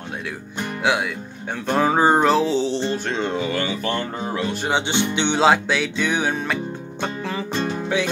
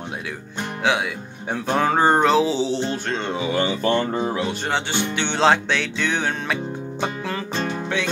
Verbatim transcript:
They do. Uh, and thunder rolls, yeah, and thunder rolls. Should I just do like they do and make the fucking